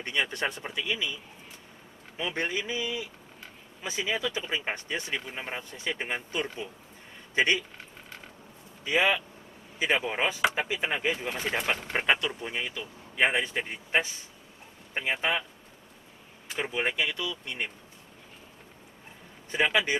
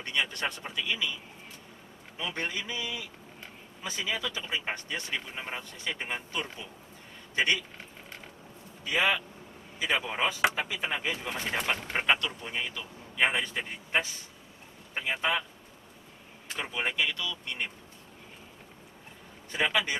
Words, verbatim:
bodinya besar seperti ini, mobil ini mesinnya itu cukup ringkas, dia seribu enam ratus cc dengan turbo. Jadi dia tidak boros, tapi tenaganya juga masih dapat berkat turbonya itu. Yang tadi sudah dites, ternyata turbo lag-nya itu minim. Sedangkan di